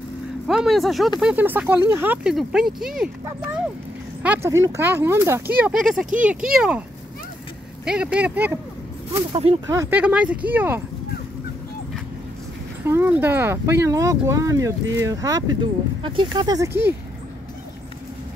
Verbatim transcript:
Vamos, mãe, ajuda, põe aqui na sacolinha, rápido, põe aqui. Tá bom. Rápido, tá vindo o carro, anda. Aqui, ó, pega esse aqui, aqui, ó. Pega, pega, pega. Anda, tá vindo o carro, pega mais aqui, ó. Anda, põe logo, ah, meu Deus, rápido. Aqui, cadê esse aqui?